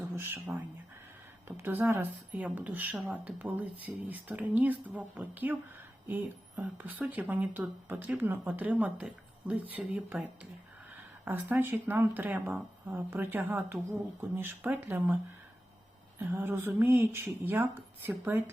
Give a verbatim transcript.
вишивання. Тобто зараз я буду зшивати по лицевій стороні з двох боків, і по суті мені тут потрібно отримати лицеві петлі. А значить, нам треба протягати голку між петлями, розуміючи, як ці петлі